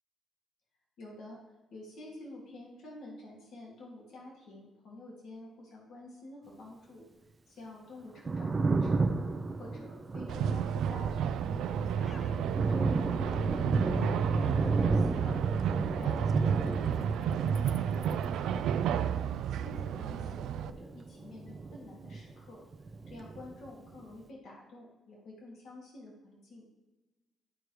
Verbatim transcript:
有的，有些纪录片专门展现动物家庭、朋友间互相关心和帮助，像动物成长过程，或者非洲大象家庭互相帮助的故事。这样的话，动物习惯和动物关系就会更加复杂，还会有动物的亲子关系，或者一起面对困难的时刻，这样观众更容易被打动，也会更相信环境。